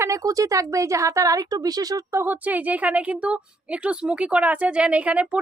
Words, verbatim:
এখানে কুচি থাকবে। এই যে হাতার আরেকটু বিশেষত্ব হচ্ছে এই যে এখানে কিন্তু একটু স্মোকি করা আছে, যেন এখানে